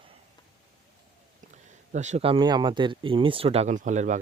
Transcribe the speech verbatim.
দর্শক, আমি আমাদের এই মিশ্র ড্রাগন ফলের বাগান